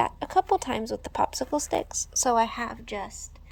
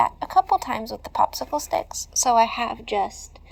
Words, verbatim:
a couple times with the popsicle sticks, so I have just